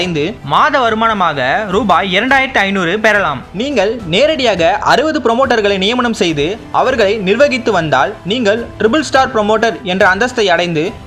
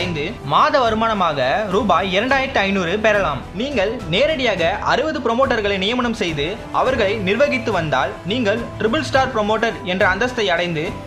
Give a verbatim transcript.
மாத வருமானமாக ரூபாய் இரண்டாயிரத்தி ஐநூறு பெறலாம். நீங்கள் நேரடியாக அறுபது ப்ரமோட்டர்களை நியமனம் செய்து அவர்களை நிர்வகித்து வந்தால் நீங்கள் ட்ரிபிள் ஸ்டார் ப்ரமோட்டர் என்ற அந்தஸ்தை அடைந்து